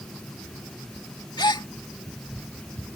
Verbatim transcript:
(no speech)